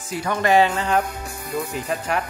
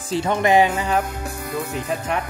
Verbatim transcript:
สีทองแดงนะครับดูสีชัดๆ